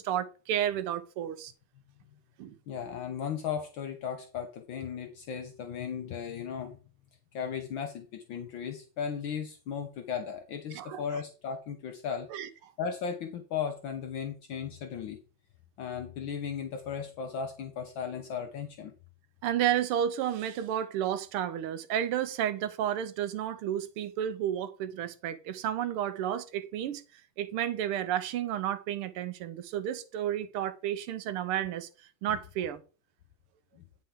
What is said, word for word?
taught care without force. Yeah, and one soft story talks about the wind. It says the wind, uh, you know, carries message between trees when leaves move together. It is the forest talking to itself. That's why people paused when the wind changed suddenly, and believing in the forest was asking for silence or attention. And there is also a myth about lost travelers. Elders said the forest does not lose people who walk with respect. If someone got lost, it means it meant they were rushing or not paying attention. So this story taught patience and awareness, not fear.